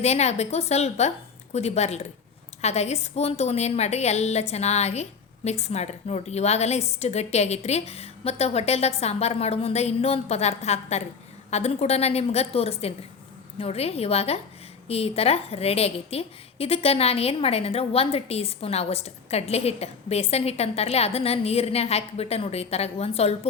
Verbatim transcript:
ಇದೇನಾಗಬೇಕು, ಸ್ವಲ್ಪ ಕುದಿ ಬರಲ್ರಿ. ಹಾಗಾಗಿ ಸ್ಪೂನ್ ತೊಗೊಂಡು ಏನು ಮಾಡಿರಿ, ಎಲ್ಲ ಚೆನ್ನಾಗಿ ಮಿಕ್ಸ್ ಮಾಡಿರಿ. ನೋಡಿರಿ ಇವಾಗಲೇ ಇಷ್ಟು ಗಟ್ಟಿ ಆಗೈತೆ ರೀ. ಮತ್ತು ಹೋಟೆಲ್ದಾಗ ಸಾಂಬಾರು ಮಾಡೋ ಮುಂದೆ ಇನ್ನೊಂದು ಪದಾರ್ಥ ಹಾಕ್ತಾರೆ ರೀ, ಅದನ್ನು ಕೂಡ ನಾನು ನಿಮ್ಗೆ ತೋರಿಸ್ತೀನಿ ರೀ. ನೋಡಿರಿ ಇವಾಗ ಈ ಥರ ರೆಡಿ ಆಗೈತಿ. ಇದಕ್ಕೆ ನಾನು ಏನು ಮಾಡೇನಂದ್ರೆ ಒಂದು ಟೀ ಸ್ಪೂನ್ ಆಗೋಷ್ಟು ಕಡಲೆ ಹಿಟ್ಟು, ಬೇಸನ್ ಹಿಟ್ಟು ಅಂತಾರಲ್ಲ, ಅದನ್ನು ನೀರಿನಾಗ ಹಾಕಿಬಿಟ್ಟು ನೋಡಿರಿ ಈ ಥರ ಒಂದು ಸ್ವಲ್ಪ